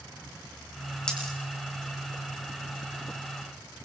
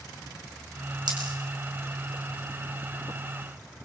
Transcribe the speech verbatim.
(no speech)